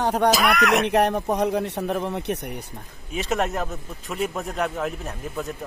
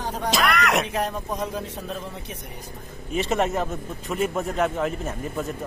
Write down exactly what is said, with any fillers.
अथवा माथिल्लो निकायमा पहल गर्ने सन्दर्भमा के छ यसमा? यसको लागि अब छोले बजेट अहिले पनि हामीले बजेट